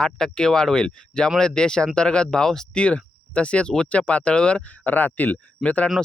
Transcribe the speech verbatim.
आठ टक्के वाढ होईल, ज्यामुळे देशांतर्गत भाव स्थिर तसेच उच्च पातळीवर राहतील. मित्रांनो,